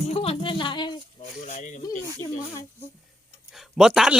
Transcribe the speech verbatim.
นี่วันได้หลายเลยบ่ตัด